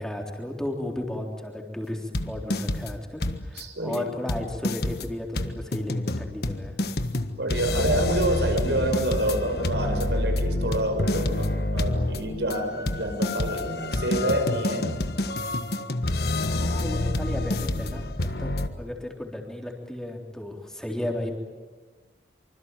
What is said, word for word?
है आजकल, तो वो भी बहुत ज़्यादा टूरिस्ट स्पॉट बन रखा है आजकल, और थोड़ा आइसोलेटेड भी है, तो मेरे को सही लगेगा, ठंडी जगह है। बढ़िया यार, मुझे वो साइड भी और ज़्यादा होता था, मैं आने से पहले एटलीस्ट थोड़ा हो गया कि जो जानवर सेफ है नहीं है, तो खाली अवेयरनेस है ना, तो अगर तेरे को डर नहीं लगती है तो सही है भाई।